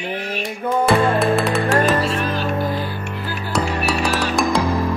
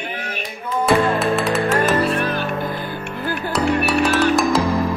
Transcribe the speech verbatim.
Go.